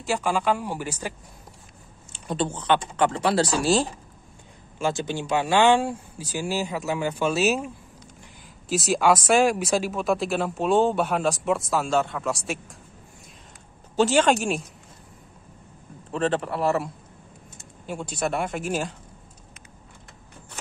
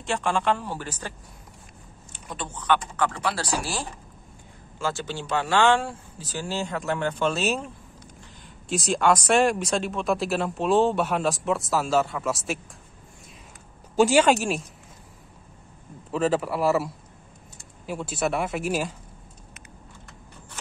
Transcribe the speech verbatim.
ya, karena kan mobil listrik. Untuk buka kap, kap depan dari sini, laci penyimpanan, di sini headlamp leveling, kisi A C bisa diputar tiga enam puluh, bahan dashboard standar hard plastik. Kuncinya kayak gini. Udah dapat alarm. Ini kunci cadangnya kayak gini ya.